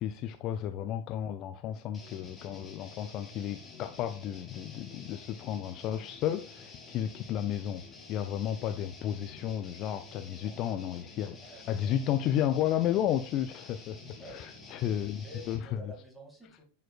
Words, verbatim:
Ici, je crois que c'est vraiment quand l'enfant sent que, quand l'enfant sent qu'il est capable de, de- de- de- de se prendre en charge seul, qu'il quitte la maison. Il n'y a vraiment pas d'imposition du genre, tu as dix-huit ans, non, ici, à à dix-huit ans, tu viens encore à la maison, tu... tu- tu peux- Et à la maison aussi, tu vois.